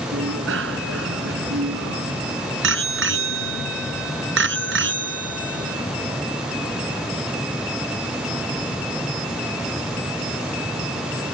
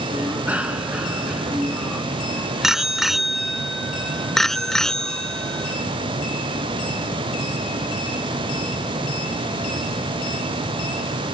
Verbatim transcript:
(no speech)